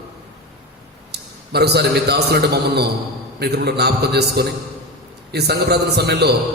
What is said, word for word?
మరొకసారి మీ దాసులంటే మమ్మల్ని మీ కృపలో జ్ఞాపకం చేసుకొని ఈ సంఘ ప్రార్థన సమయంలో